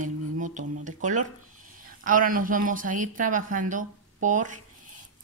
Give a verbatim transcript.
el mismo tono de color. Ahora nos vamos a ir trabajando por